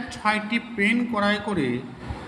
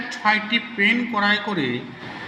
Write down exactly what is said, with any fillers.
ছয়টি পেন ক্রয় করে